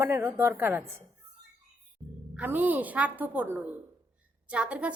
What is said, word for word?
মনেরও দরকার আছে। আমি স্বার্থপর নই, যাদের কাছে